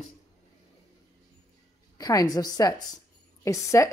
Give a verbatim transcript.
kinds of sets. A set